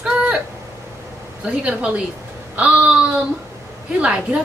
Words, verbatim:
skirt. So he got the police. Um, he like, get out